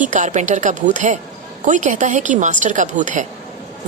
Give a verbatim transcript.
Carpenter का भूत है, कोई कहता है कि मास्टर का भूत है।